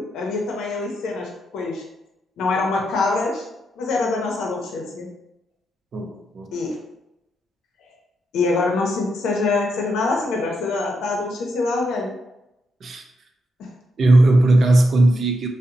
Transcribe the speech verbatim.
Havia também ali cenas que depois não eram macabras, mas era da nossa adolescência. Hum, hum. E, e agora não sinto que seja, que seja nada assim, mas deve ser da, da adolescência de alguém. Eu, eu, por acaso, quando vi aquilo